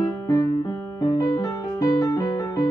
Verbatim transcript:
(no speech)